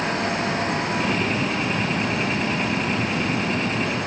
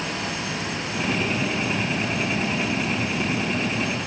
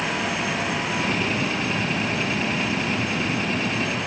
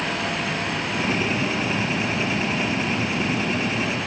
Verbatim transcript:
(no speech)